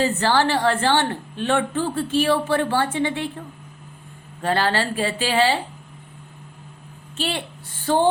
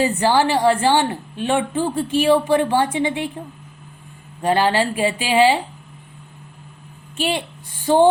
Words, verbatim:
जान अजान लो टूक कियो पर बाँच न देखो। गणानंद कहते हैं कि सो